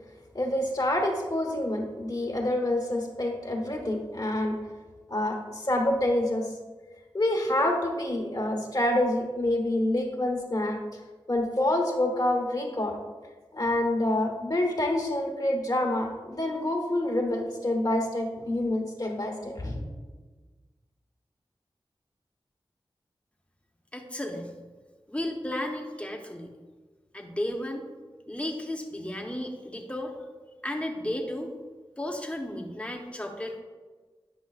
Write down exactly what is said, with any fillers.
If we start exposing one, the other will suspect everything and uh, sabotage us. We have to be uh, strategic, maybe leak one snack, one false workout record, and uh, build tension, create drama, then go full rebel step by step, human step by step. Excellent. We'll plan it carefully. At day one, leak his biryani detour, and at day two, post her midnight chocolate